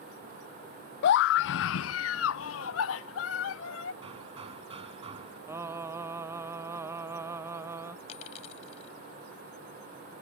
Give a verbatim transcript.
(no speech)